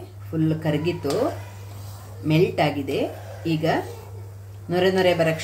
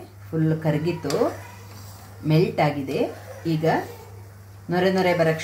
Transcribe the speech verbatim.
Full ಕರಗಿತು, melt ಆಗಿದೆ. ಈಗ ನೊರೆ ನೊರೆ ಬರಕ್ಕೆ